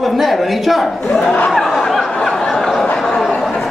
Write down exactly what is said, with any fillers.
of net on each arm.